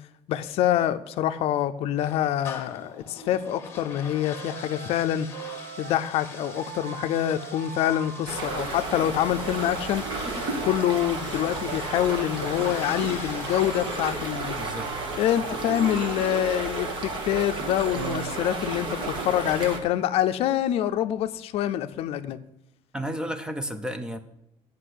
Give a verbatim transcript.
باحسّها بصراحة كلّها إسفاف أكتر ما هي فيها حاجة فعلًا تضحّك أو أكتر ما حاجة تكون فعلًا قصة أو حتى لو اتعمل فيلم أكشن كلّه دلوقتي بيحاول إن هو يعلّي بالجودة بتاعة ال بالضبط. أنت فاهم ال الإفكتات بقى والمؤثّرات اللي أنت بتتفرّج عليها والكلام ده علشان يقرّبوا بس شوية من الأفلام الأجنبي. أنا عايز أقول لك حاجة صدّقني يعني